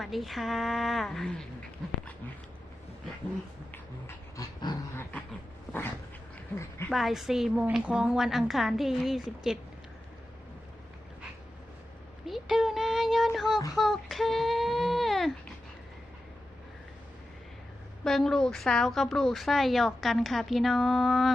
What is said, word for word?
สวัสดีค่ะบ่ายสี่โมงของวันอังคารที่ยี่สิบเจ็ดมิถุนายนหกหกค่ะเบิ่งลูกสาวกับลูกชายหยอกกันค่ะพี่น้อง